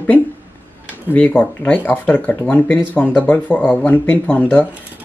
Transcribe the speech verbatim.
pin we got right after cut. One pin is from the bulb for uh, one pin from the